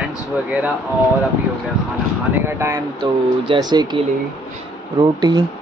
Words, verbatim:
Friends वगैरह। और अभी हो गया खाना खाने का टाइम, तो जैसे कि ली रोटी